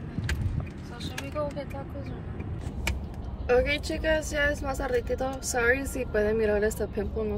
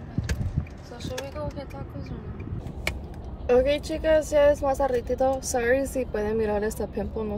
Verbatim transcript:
So should we go get tacos or no? Ok chicas, ya es más tardito. Sorry si pueden mirar esta pimple, no